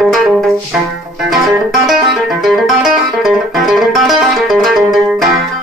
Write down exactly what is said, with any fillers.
(no speech)